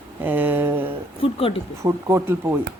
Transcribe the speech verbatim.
food കോർട്ടിൽ food കോർട്ടിൽ പോയി